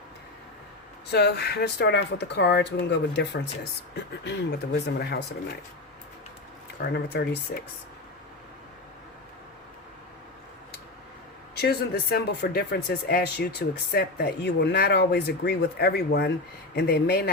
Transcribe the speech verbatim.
So let's start off with the cards. We're going to go with differences with the wisdom of the house of the night. Card number thirty-six. Choosing the symbol for differences asks you to accept that you will not always agree with everyone, and they may not